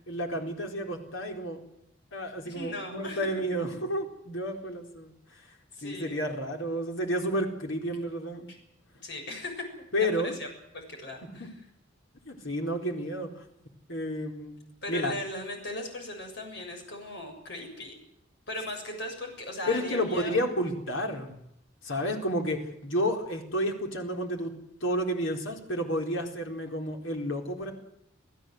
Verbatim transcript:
en la camita así acostada y como, ah, así como No. muerta de miedo, debajo de la sábana. Sí, sería Sí, raro, o sea, sería súper creepy en verdad. sí. Me Pero, apareció por cualquier lado. sí, no, qué miedo. Eh, Pero Mira, leer la mente de las personas también es como creepy. Pero más que todo es porque, o sea, pero es que daría lo podría miedo. ocultar, ¿sabes? Como que yo estoy escuchando, ponte tú, todo lo que piensas, pero podría hacerme como el loco por